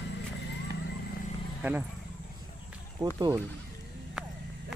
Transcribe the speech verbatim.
है ना, पुतुल।